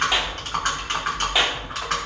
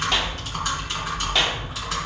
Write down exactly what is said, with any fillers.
(no speech)